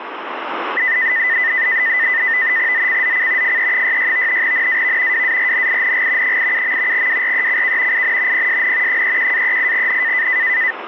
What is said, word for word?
(no speech)